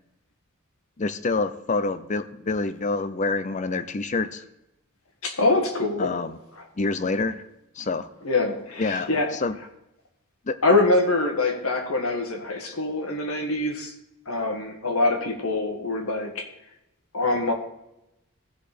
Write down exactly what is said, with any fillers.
there's still a photo of Bill, Billy Joel wearing one of their T-shirts. Oh, that's cool. Um, years later, so yeah, yeah, yeah. So the, I remember like back when I was in high school in the nineties, um, a lot of people were like on